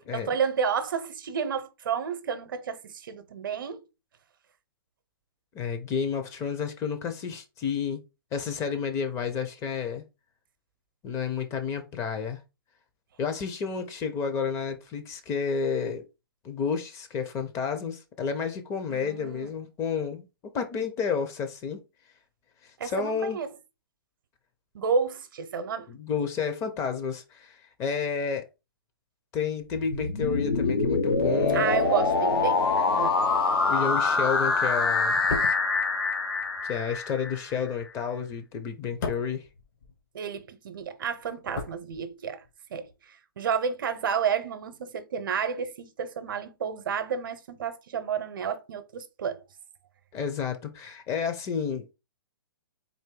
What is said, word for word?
Não tô É. olhando The Office, assisti Game of Thrones, que eu nunca tinha assistido também. É, Game of Thrones, acho que eu nunca assisti. Essas séries medievais, acho que é, não é muito a minha praia. Eu assisti uma que chegou agora na Netflix, que é Ghosts, que é Fantasmas. Ela é mais de comédia Hum, mesmo, com uma parte bem The Office, assim. essa eu não São conheço. Ghosts é o nome? Ghosts, é Fantasmas. É, tem, tem Big Bang Theory também, que é muito bom. Ah, eu gosto de Big Bang. O Young Sheldon, que é a, que é a história do Sheldon e tal, de The Big Bang Theory. Ele pequenininho. Ah, Fantasmas, vi aqui a série. O jovem casal herda uma mansão centenária e decide transformá-la em pousada, mas os fantasmas que já moram nela têm outros planos. Exato. É assim,